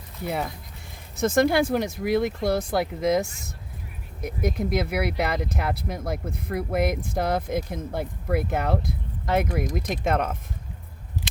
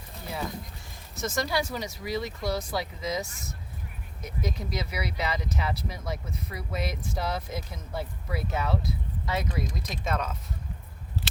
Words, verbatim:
Yeah. So sometimes when it's really close like this, it, it can be a very bad attachment, like with fruit weight and stuff, it can like break out. I agree, we take that off.